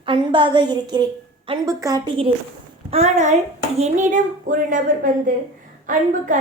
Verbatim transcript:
அன்பாக இருக்கிறேன், அன்பு காட்டுகிறேன். ஆனால் என்னிடம் ஒரு நபர் வந்து அன்பு கா